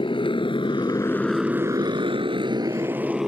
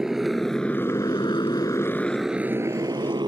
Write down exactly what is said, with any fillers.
(no speech)